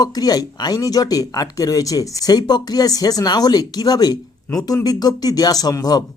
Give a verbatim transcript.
প্রক্রিয়ায় আইনি জটে আটকে রয়েছে। সেই প্রক্রিয়া শেষ না হলে কিভাবে নতুন বিজ্ঞপ্তি দেওয়া সম্ভব?